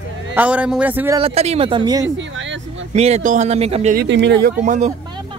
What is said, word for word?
Ahora me voy a subir a la tarima también. Sí, sí, vaya, súbase. Mire, todos andan bien cambiaditos y mire yo como ando.